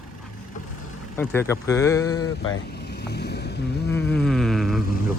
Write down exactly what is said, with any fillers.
ต้องเถือกระเพื่อไปลูก